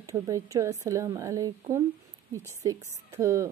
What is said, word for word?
तो बच्चों अस्सलाम वालेकुम। ये सिक्स्थ